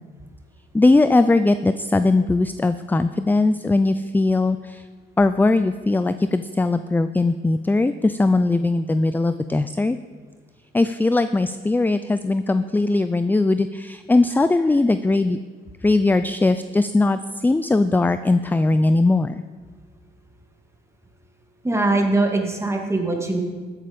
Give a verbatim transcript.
Do you ever get that sudden boost of confidence when you feel or where you feel like you could sell a broken heater to someone living in the middle of a desert? I feel like my spirit has been completely renewed, and suddenly the gra- graveyard shift does not seem so dark and tiring anymore. Yeah, I know exactly what you